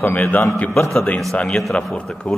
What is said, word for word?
په میدان کې برخه د انسانیت راپورته کول